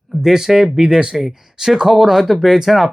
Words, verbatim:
দেশে বিদেশে, সে খবর হয়তো পেয়েছেন।